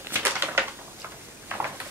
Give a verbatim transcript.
(no speech)